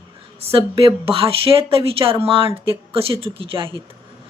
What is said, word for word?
सभ्य भाषेत विचार मांड ते कसे चुकीचे आहेत.